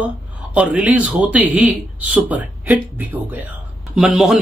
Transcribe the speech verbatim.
और रिलीज होते ही super hit भी हो गया। मनमोहन